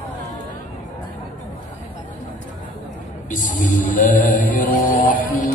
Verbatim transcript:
Bismillahirrahmanirrahim.